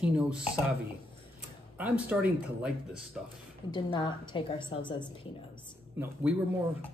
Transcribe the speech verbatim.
Pinot Savi. I'm starting to like this stuff. We did not take ourselves as Pinots. No, we were more